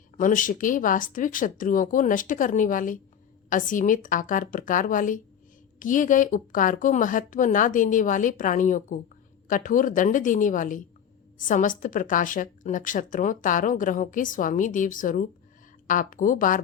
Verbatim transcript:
मनुष्य के वास्तविक शत्रुओं को नष्ट करने वाले, असीमित आकार प्रकार वाले, किए गए उपकार को महत्व न देने वाले प्राणियों को कठोर दंड देने वाले, समस्त प्रकाशक नक्षत्रों तारों ग्रहों के स्वामी देव स्वरूप आपको बार